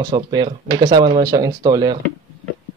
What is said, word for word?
software. May kasama naman siyang installer.